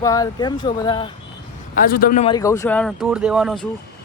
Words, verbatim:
પાલ કેમ છો બધા? આજ હું તમને મારી ગૌશાળાનો ટૂર દેવાનો છું.